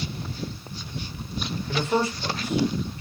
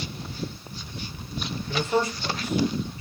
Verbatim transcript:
In the first place,